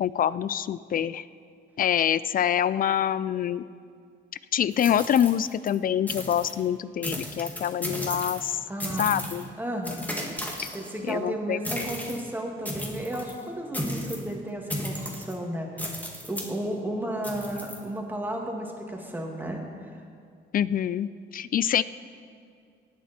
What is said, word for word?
Concordo super. É, essa é uma... Tem outra música também que eu gosto muito dele, que é aquela Lilás, ah, sabe? Ah, esse que tem essa construção também. Eu acho que todas as músicas dele têm essa construção, né? Uma, uma palavra, uma explicação, né? Uhum. E sem